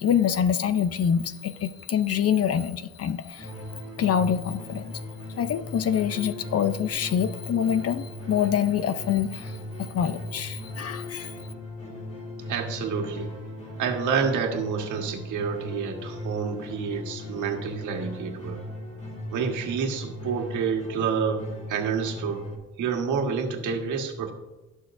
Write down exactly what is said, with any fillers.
even misunderstand your dreams, it, it can drain your energy and cloud your confidence. So I think personal relationships also shape the momentum more than we often acknowledge. Absolutely. I've learned that emotional security at home creates mental clarity at work. When you feel supported, loved, and understood, you're more willing to take risks,